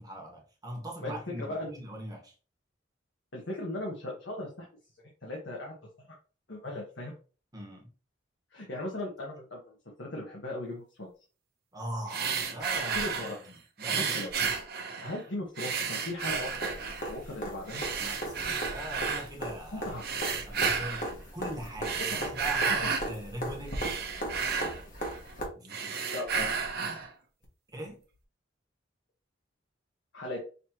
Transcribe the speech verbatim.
انا متفق معاك الفكره بقى الاولاني وحش. الفكره ان انا مش مش هقدر استحمل سيزونين ثلاثه قاعد بتفرج بملل، فاهم؟ امم يعني مثلا انا من المسلسلات اللي بحبها قوي جيم اوف ثرونز. اه هل جيم اوف ثرونز كان في حاجه واحده وصل اللي بعدها كل حاجه ايه حلقات